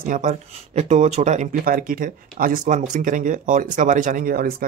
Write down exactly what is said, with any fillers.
यहाँ पर एक तो छोटा एम्पलीफायर किट है, आज इसको अनबॉक्सिंग करेंगे और इसका बारे जानेंगे और इसका